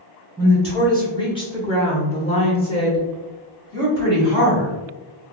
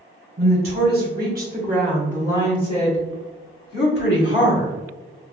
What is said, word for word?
When the Tortoise reached the ground the Lion said, "You are pretty hard.